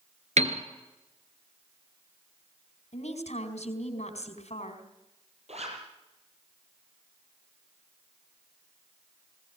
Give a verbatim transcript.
In these times you need not seek far.